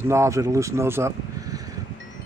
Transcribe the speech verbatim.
knobs, it'll loosen those up.